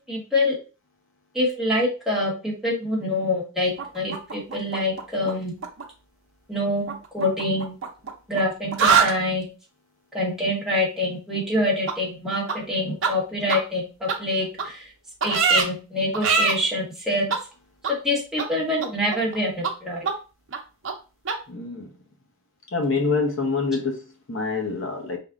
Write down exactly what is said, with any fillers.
people if like uh, people who know like uh, if people like um, know coding, graphic design, content writing, video editing, marketing, copywriting, public speaking, negotiation, sales. So these people will never be unemployed. Hmm. Yeah, meanwhile, someone with a smile, uh, like